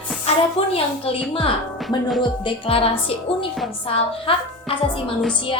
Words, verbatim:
Adapun yang kelima, menurut Deklarasi Universal Hak Asasi Manusia